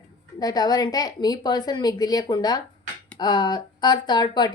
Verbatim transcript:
that ఎవరంటే మీ person మీకు తెలియకుండా ఆర్ థర్డ్ పార్టీ